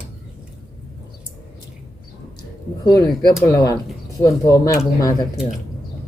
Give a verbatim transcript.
คืนก็ประวัติส่วนพอมาพงมาจากเถื่อ